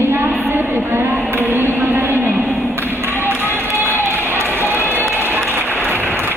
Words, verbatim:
Se prepara el Magdalena.